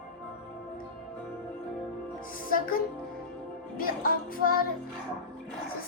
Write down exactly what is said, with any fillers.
Sakın bir akvaryum